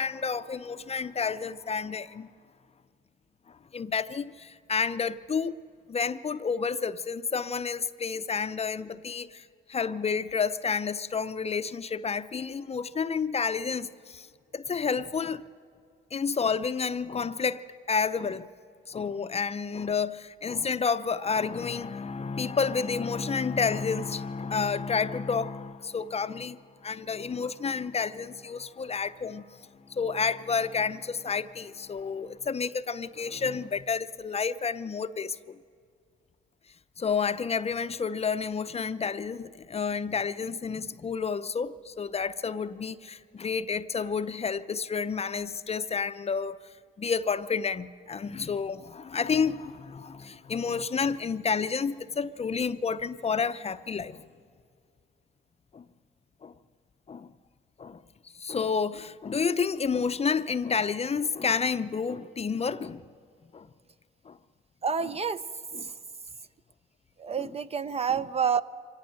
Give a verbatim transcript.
and of emotional intelligence and uh, empathy and uh, two when put over substance someone else place and uh, empathy help build trust and a strong relationship. I feel emotional intelligence it's a helpful in solving and conflict as well. So and uh, instead of arguing people with emotional intelligence uh, try to talk so calmly and uh, emotional intelligence useful at home so at work and society so it's a make a communication better it's a life and more peaceful. So I think everyone should learn emotional intelligence uh, intelligence in school also so that's a would be great it's a would help a student manage stress and uh, be a confident. And so I think emotional intelligence it's a truly important for a happy life. So do you think emotional intelligence can improve teamwork? Uh, yes, uh, they can have. Uh,